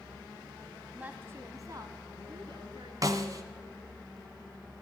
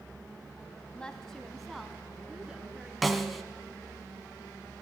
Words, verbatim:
left to himself, Ludo hurried.